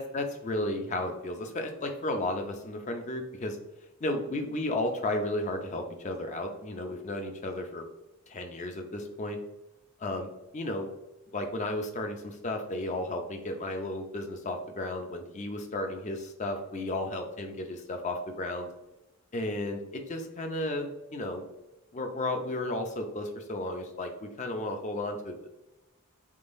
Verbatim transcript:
That's really how it feels, espe like, for a lot of us in the friend group because, you know, we we all try really hard to help each other out, you know, we've known each other for ten years at this point. Um, you know, like, when I was starting some stuff, they all helped me get my little business off the ground. When he was starting his stuff, we all helped him get his stuff off the ground, and it just kinda, you know, we're we're all we were all so close for so long, it's like we kinda wanna hold on to it, but